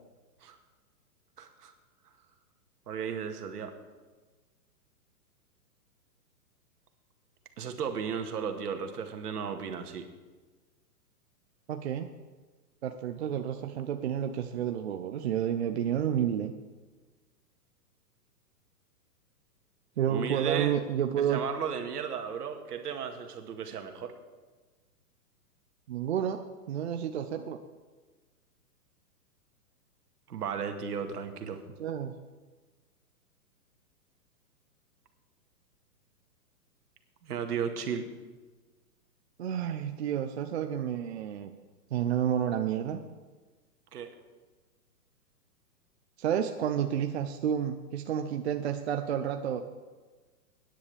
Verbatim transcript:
¿Por qué dices eso, tío? Esa es tu opinión solo, tío. El resto de gente no opina así. Ok, perfecto, que el resto de gente opine lo que sea de los huevos. Yo doy mi opinión humilde. Pero humilde puedo, yo puedo... es llamarlo de mierda, bro. ¿Qué tema has hecho tú que sea mejor? Ninguno, no necesito hacerlo. Vale, tío, tranquilo. ¿Sabes? Mira, tío, chill. Ay, tío, ¿sabes algo que me... que no me mola una mierda? ¿Qué? ¿Sabes cuando utilizas Zoom, que es como que intenta estar todo el rato